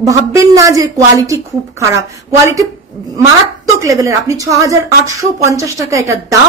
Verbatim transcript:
ভাববেন না যে কোয়ালিটি খুব খারাপ, কোয়ালিটি মারাত্মক লেভেলের। আপনি ছ হাজার আটশো পঞ্চাশ টাকা এটা দাম।